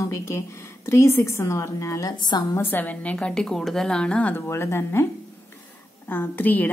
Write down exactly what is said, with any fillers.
നോക്കിക്കേ, three six എന്ന് പറഞ്ഞാൽ സമ്മ് സെവനെ കാട്ടി കൂടുതലാണ്. അതുപോലെ തന്നെ ത്രീയുടെ